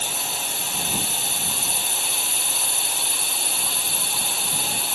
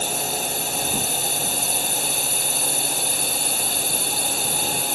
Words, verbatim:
(no speech)